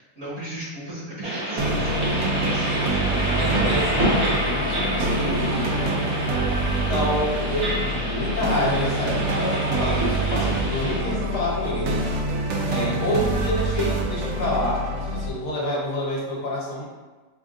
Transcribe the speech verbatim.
Não pedir desculpas, é pedir desculpas. Então, muita raiva nessa época. Eu nem penso falar com ele. É, ou deixa, deixa pra lá. Não vou levar, não vou levar isso no meu coração.